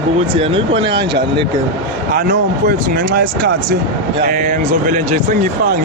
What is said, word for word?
ukuthi yena uyibone kanjani le game. Ah no mfowethu ngenxa yesikhathi eh ngizovele nje sengifanga